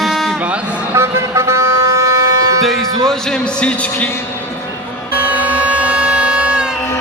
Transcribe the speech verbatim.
вас да излъжем всички